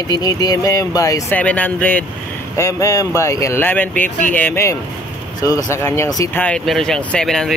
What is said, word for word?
nineteen eighty millimeter by seven hundred millimeter by eleven fifty millimeter. So sa kanyang seat height, meron siyang seven hundred